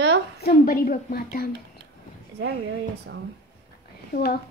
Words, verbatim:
Somebody broke my thumb. Is that really a song? Well.